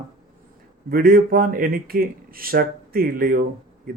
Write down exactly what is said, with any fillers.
വിടിയിപ്പാൻ എനിക്ക് ശക്തിയില്ലയോ?